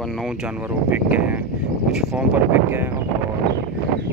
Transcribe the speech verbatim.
नौ जानवर बिक गए हैं, कुछ फॉर्म पर बिक गए हैं और